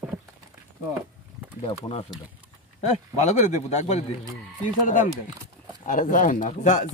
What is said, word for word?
দাও পনেরোশো দাও। হ্যাঁ ভালো করে দেবো একবারে দে তিনশো দাম দে। আরে যাও না